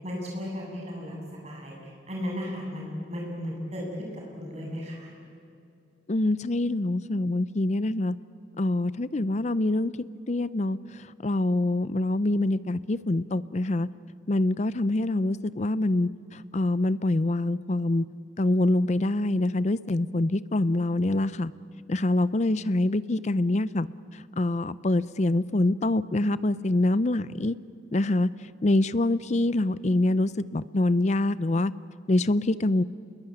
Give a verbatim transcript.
มันช่วยทำให้เราหลับสบาย อันนั้นน่ะค่ะมัน มัน มันเกิดขึ้นกับคุณด้วยไหมคะ? อืม ใช่แล้วค่ะ บางทีเนี่ยนะคะ เอ่อ ถ้าเกิดว่าเรามีเรื่องเครียด ๆ เนาะ เรา แล้วมีบรรยากาศที่ฝนตกนะคะ มันก็ทำให้เรารู้สึกว่ามัน เอ่อ มันปล่อยวางความกังวลลงไปได้นะคะ ด้วยเสียงฝนที่กล่อมเราเนี่ยแหละค่ะ นะคะ เราก็เลยใช้วิธีการเนี้ยค่ะ เอ่อ เปิดเสียงฝนตกนะคะ เปิดเสียงน้ำไหลนะคะ ในช่วงที่เราเองเนี่ยรู้สึกแบบนอนยาก หรือว่าในช่วงที่กัง